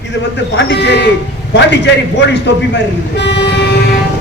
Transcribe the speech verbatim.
இது வந்து பாண்டிச்சேரி பாண்டிச்சேரி போலீஸ் தொப்பி மாதிரி இருக்குது.